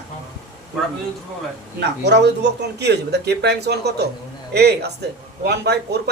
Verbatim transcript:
না পরাবিদ্যুৎ ধ্রুবক তখন কি হয়ে যাবে? কে প্রাইম সমান কত? এ আসতে ওয়ান বাই ফোর